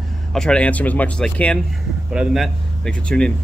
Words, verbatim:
I'll try to answer them as much as I can. But other than that, thanks for tuning in.